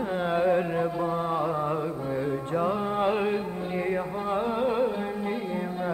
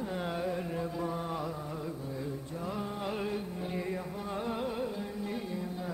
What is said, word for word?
Erbab can